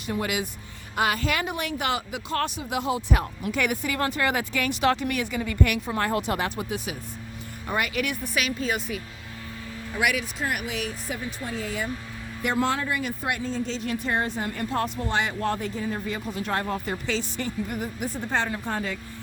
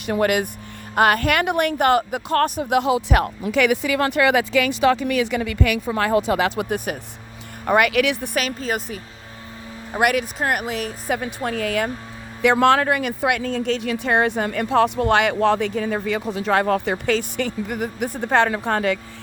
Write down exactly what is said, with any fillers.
what is uh, handling the, the cost of the hotel. Okay, the City of Ontario that's gang stalking me is going to be paying for my hotel. That's what this is. All right, it is the same P O C. All right, it is currently seven twenty a m They're monitoring and threatening, engaging in terrorism, impossible riot while they get in their vehicles and drive off. They're pacing. This is the pattern of conduct.